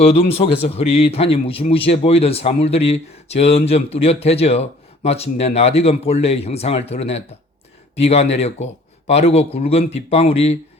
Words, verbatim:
어둠 속에서 흐릿하니 무시무시해 보이던 사물들이 점점 뚜렷해져 마침내 낯익은 본래의 형상을 드러냈다. 비가 내렸고 빠르고 굵은 빗방울이